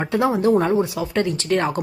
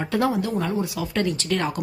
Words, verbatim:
மட்டும் தான் வந்து உங்களால ஒரு சாஃப்ட்வேர் இன்ஜினியர் ஆக